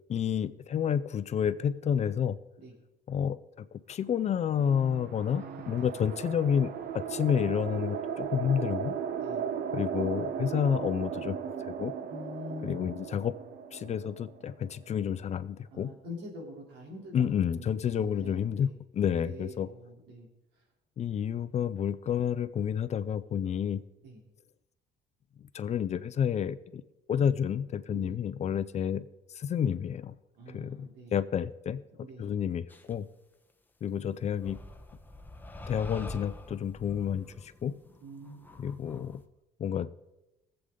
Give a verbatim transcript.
이 생활 구조의 패턴에서 네. 어 자꾸 피곤하거나 뭔가 전체적인 아침에 일어나는 것도 쪼끔 네. 힘들고 그리고 회사 업무도 좀 되고 그리고 음. 인제 작업실에서도 약간 집중이 좀 잘 안 아 되고 전체적으로 다 힘들다는 음음. 전체적으로 좀 거네요. 네. 힘들고 네. 네. 그래서 어 네. '이 이유가 뭘까?'를 고민하다가 보니 네. 저를 인제 회사에 이 꽂아 준 대표님이 원래 제 스승님이에요. 그 아 네. 대학 다닐 때 어 네. 교수님이셨고 그리고 저 대학이 대학원 진학도 좀 도움을 많이 주시고 음. 그리고 뭔가